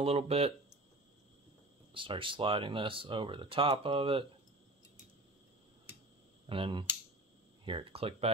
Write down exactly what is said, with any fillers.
a little bit. Start sliding this over the top of it. And then here, click back